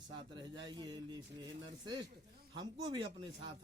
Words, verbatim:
साथ रह जाइए, इसलिए नरश्रेष्ठ हमको भी अपने साथ